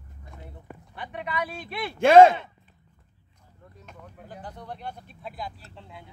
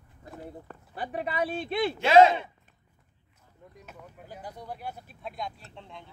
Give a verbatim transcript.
भद्रकाली की जय। दस ओवर के बाद सबकी फट जाती है एकदम।